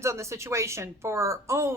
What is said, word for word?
on the situation for own